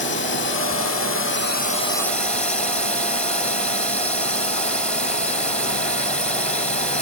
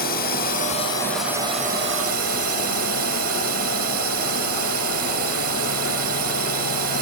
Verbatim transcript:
(no speech)